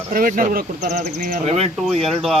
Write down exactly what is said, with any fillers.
private ನವರು ಕೂಡ ಕೊಡ್ತಾರೆ ಅದಕ್ಕೆ ನೀವು ಪ್ರೈವೇಟ್ ಎರಡು